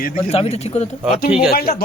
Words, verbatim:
চাবিটা ঠিক করে তো ঠিক আছে।